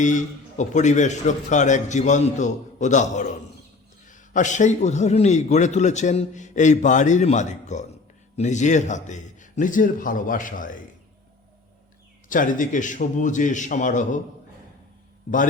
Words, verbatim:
ও পরিবেশ রক্ষার এক জীবন্ত উদাহরণ। আর সেই উদাহরণই গড়ে তুলেছেন এই বাড়ির মালিকগণ নিজের হাতে, নিজের ভালোবাসায়। চারিদিকে সবুজের সমারোহ, বাড়ি